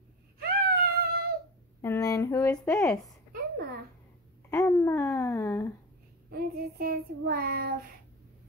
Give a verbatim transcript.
Hi! And then who is this? Emma. Emma. And this is Wolf.